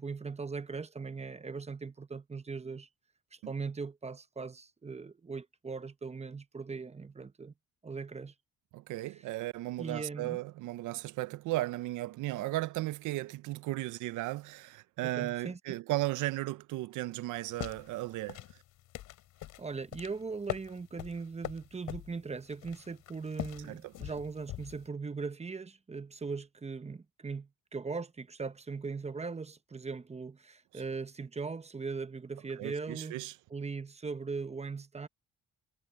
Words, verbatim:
enfrentar os ecrãs também é, é bastante importante nos dias de hoje. Principalmente eu que passo quase oito uh, horas, pelo menos, por dia em frente aos ecrãs. Ok, é uma mudança, e, uma mudança espetacular, na minha opinião. Agora também fiquei a título de curiosidade, okay, uh, sim, sim. Qual é o género que tu tendes mais a, a ler? Olha, eu leio um bocadinho de, de tudo o que me interessa. Eu comecei por, um, já há alguns anos, comecei por biografias, uh, pessoas que, que, me, que eu gosto e gostava de perceber um bocadinho sobre elas. Por exemplo, uh, Steve Jobs, li a biografia okay, dele, fixe, fixe. Li sobre o Einstein.